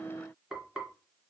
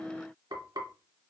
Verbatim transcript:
(no speech)